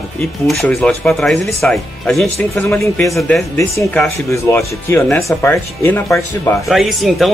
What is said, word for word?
e puxa o slot para trás, ele sai. A gente tem que fazer uma limpeza de, desse encaixe do slot aqui, ó, nessa parte e na parte de baixo. Para isso, então,